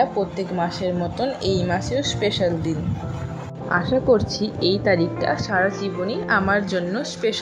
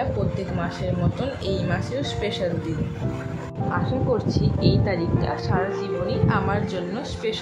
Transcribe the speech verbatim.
প্রত্যেক মাসের মতন এই মাসেও স্পেশাল দিন। আশা করছি এই তারিখটা সারা জীবনই আমার জন্য স্পেশাল।